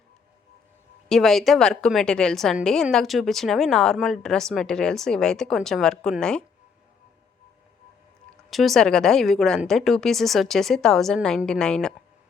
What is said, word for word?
ఇవైతే work materials అండి. ఇందాక చూపించినవి నార్మల్ డ్రెస్ మెటీరియల్స్, ఇవైతే కొంచెం వర్క్ ఉన్నాయి. చూసారు కదా, ఇవి కూడా అంతే. టూ పీసెస్ వచ్చేసి థౌజండ్ నైంటీ నైన్